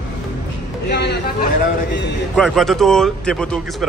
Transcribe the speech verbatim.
Eh, ¿Cuánto tuvo tiempo tuvo que esperar?